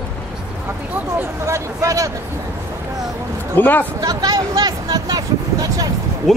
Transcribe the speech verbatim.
А кто должен наводить порядок? У нас... Какая власть над нашим начальством?